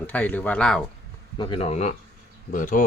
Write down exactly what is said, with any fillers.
ไทยหรือว่าลาวน้องพี่น้องเนาะเบอร์โทร